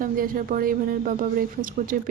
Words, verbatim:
দিয়ে আসার পরে ইভানের বাবা ব্রেকফাস্ট করছে।